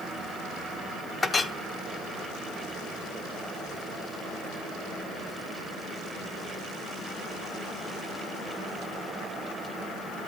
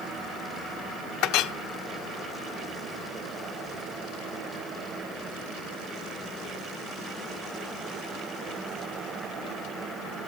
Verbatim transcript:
(no speech)